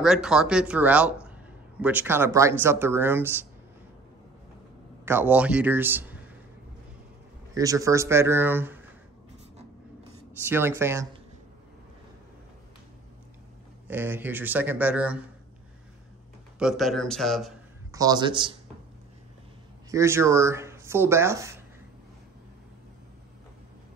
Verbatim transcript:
Red carpet throughout, which kind of brightens up the rooms. Got wall heaters. Here's your first bedroom. Ceiling fan. And here's your second bedroom. Both bedrooms have closets. Here's your full bath.